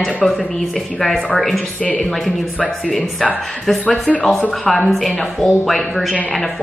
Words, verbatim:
both of these if you guys are interested in like a new sweatsuit and stuff. The sweatsuit also comes in a full white version and a full